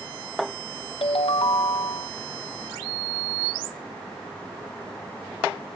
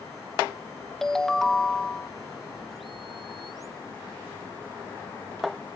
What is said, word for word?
(no speech)